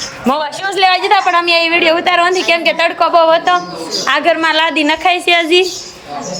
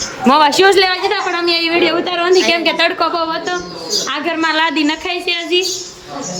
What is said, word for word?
Mava shoes લેવા જતા પણ અમે એ વિડીયો ઉતારવા નથી કેમ કે તડકો બહુ હતો આ ઘરમાં લાદી નખાઈ છે હજી